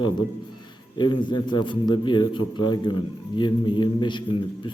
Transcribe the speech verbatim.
alıp evinizin etrafında bir yere toprağa gömün. yirmi yirmi beş günlük bir